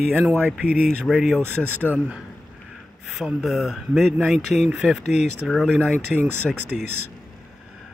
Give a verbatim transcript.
The N Y P D's radio system from the mid nineteen fifties to the early nineteen sixties.